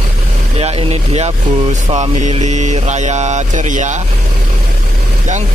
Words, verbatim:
Ya, ini dia bus family Raya Ceria yang